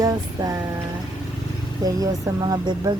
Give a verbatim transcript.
Sa kayo sa mga bebag